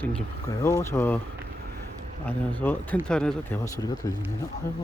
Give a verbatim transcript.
당겨볼까요? 저 안에서 텐트 안에서 대화 소리가 들리네요. 아이고.